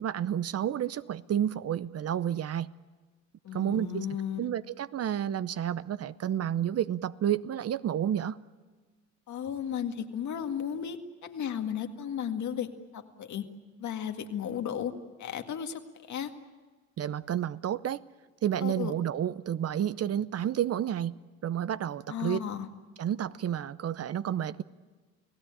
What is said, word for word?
và ảnh hưởng xấu đến sức khỏe tim phổi về lâu về dài. Có muốn mình chia sẻ thêm Ừm. về cái cách mà làm sao bạn có thể cân bằng giữa việc tập luyện với lại giấc ngủ hông vậy? Ừ, mình thì cũng rất là muốn biết cách nào mà để cân bằng giữa việc tập luyện và việc ngủ đủ để tốt cho sức khỏe á. Để mà cân bằng tốt đấy, thì bạn nên Ừ. ngủ đủ từ bảy cho đến tám tiếng mỗi ngày rồi mới bắt đầu tập luyện, Ờ. tránh tập khi mà cơ thể nó còn mệt.